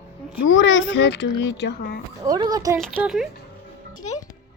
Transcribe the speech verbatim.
Нүрээ сольж өгье жоохон. Өөрийгөө танилцуулна.